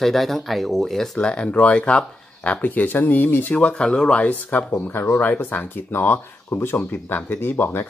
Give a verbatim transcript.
ช้ได้ทั้ง iOS และ Android ครับแอปพลิเคชันนี้มีชื่อว่า Colorize ครับผม Colorize ภาษาอังกฤษเนาะคุณผู้ชมพิมพ์ตามเท็ดดี้บอกนะครับ